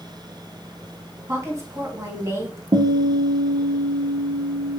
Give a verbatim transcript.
Hawkins Port wine, mate.